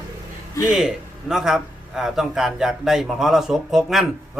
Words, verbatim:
ที่เนาะครับต้องการอยากได้มหรสพครบงั้น